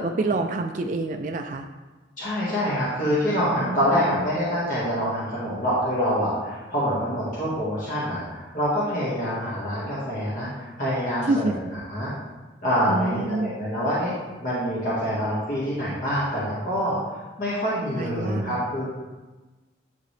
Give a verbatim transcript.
ว่าไปลองทำกินเองแบบนี้เหรอคะ? ใช่ ใช่ครับ คือที่เราทำตอนแรกอะไม่ได้ตั้งใจจะลองทำขนมหรอก คือเราอะ พอเหมือนมันหมดช่วงโพรโมชันน่ะ เราก็พยายามหาร้านกาแฟนะ พยายามเสิร์ชหา อ่า อืในอินเทอร์เน็ตม เลยนะว่า เอ๊ะ มันมีกาแฟบะหมี่ที่ไหนบ้าง แต่มันก็ไม่ค่อยมีไม่เลยครมี ับ คือ